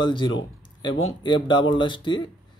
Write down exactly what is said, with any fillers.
zero এবং F double ড্যাশটি